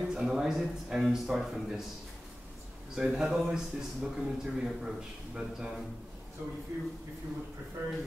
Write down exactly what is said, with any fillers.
analyze it, and start from this. So it had always this documentary approach, but um, so if you if you would prefer